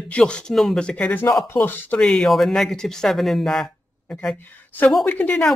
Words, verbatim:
just numbers, okay? There's not a plus three or a negative seven in there, okay? So what we can do now,